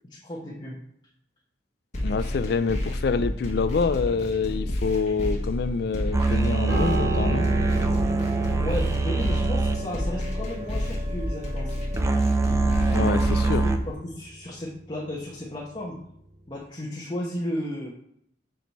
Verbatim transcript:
tu comptes tes pubs. Ouais, c'est vrai, mais pour faire les pubs là-bas, euh, il faut quand même euh, tenir un bon montant. Ouais, mais je pense que ça, ça reste quand même moins cher que les influenceurs. Ouais, c'est sûr. Parce que sur, cette pla- euh, sur ces plateformes, bah, tu, tu choisis le,